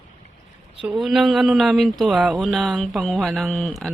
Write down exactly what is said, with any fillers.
So unang ano namin to ha, unang panguha ng ano